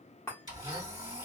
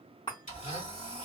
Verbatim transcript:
(no speech)